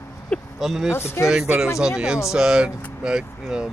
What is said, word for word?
underneath the thing, but it was on the inside, back, you know.